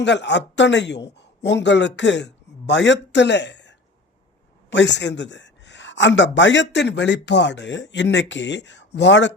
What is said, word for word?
உங்கள் அத்தனையும் உங்களுக்கு பயத்தில் போய் சேர்ந்தது. அந்த பயத்தின் வெளிப்பாடு இன்னைக்கு வாழ